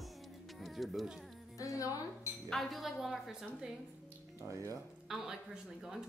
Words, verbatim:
You're bougie. No, yeah. I do like Walmart for some things. Oh yeah? I don't like personally going to